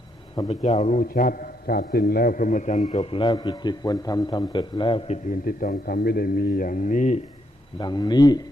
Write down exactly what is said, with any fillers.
ข้าพเจ้ารู้ชัดชาติสิ้นแล้วพรหมจรรย์จบแล้วกิจที่ควรทำทำเสร็จแล้วกิจอื่นที่ต้องทำไม่ได้มีอย่างนี้ดังนี้